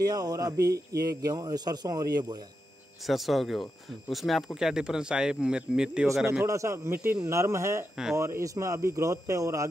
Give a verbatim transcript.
और अभी ये गेहूं सरसों और ये बोया सरसों और गेहूं, उसमें आपको क्या डिफरेंस आए मिट्टी वगैरह में? थोड़ा सा मिट्टी नरम है और इसमें अभी ग्रोथ पे और